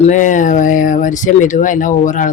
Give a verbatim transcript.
வரிசையாக மெதுவாக எல்லாம் ஒவ்வொரு